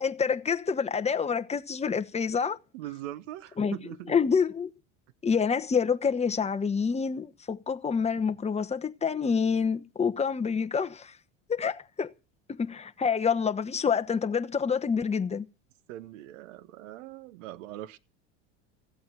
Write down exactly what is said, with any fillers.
انت ركزت في الاداء ومركزتش في الافيه، صح؟ بالظبط. ماشي. يا ناس يا لوكال يا شعبيين، فككم من الميكروباصات التانيين وكم بيبي كم. ها يلا مفيش وقت، انت بجد بتاخد وقت كبير جدا. استني يا ما ما بعرفش.